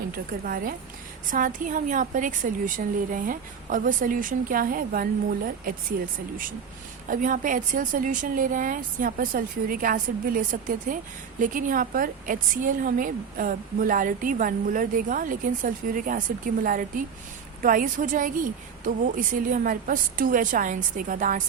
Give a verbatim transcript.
Enter करवा रहे हैं। साथ ही हम यहाँ पर एक सोल्यूशन ले रहे हैं और वो सोल्यूशन क्या है, one molar H C L solution. अब यहाँ पे एच सी एल सोल्यूशन ले रहे हैं, यहाँ पर सल्फ्यूरिक एसिड भी ले सकते थे, लेकिन यहाँ पर एच सी एल हमें मोलारिटी वन मोलर देगा, लेकिन सल्फ्यूरिक एसिड की मोलारिटी ट्वाइस हो जाएगी, तो वो इसीलिए हमारे पास टू एच आयंस देगा। दैट्स